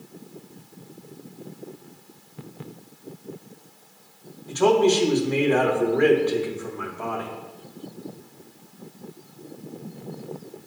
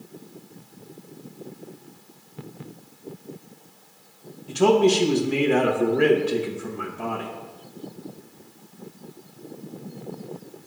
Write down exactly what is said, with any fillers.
He told me she was made out of a rib taken from my body.